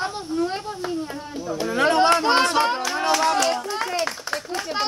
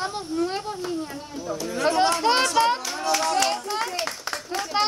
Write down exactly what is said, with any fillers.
Nuevos lineamientos. No nos vamos nosotros, no nos vamos.